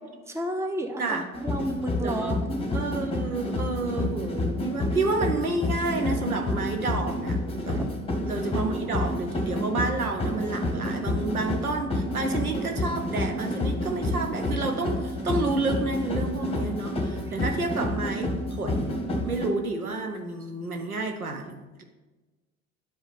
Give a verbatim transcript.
ใช่ อาจาะ รย์ของเรามันตเ้องรอ แต่ว่า เออ เออ โอ้โฮ พี่ว่า พี่ว่ามันไม่ง่ายนะสำหรับไม้ดอกอะ แบบโดยเฉพาะไม้ดอกเลยทีเดียว เพราะบ้านเราเนี่ยมันหลากหลาย บาง บางต้น บางชนิดก็ชอบแดด บางชนิดก็ไม่ชอบแดด คือเราต้อง ต้องรู้ลึกนะในเรื่องพวกนี้เนาะ แต่ถ้าเทียบกับไม้ผล ไม่รู้ดิว่ามัน มันง่ายกว่า